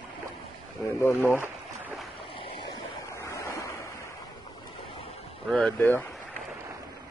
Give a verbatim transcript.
I don't know. Right there.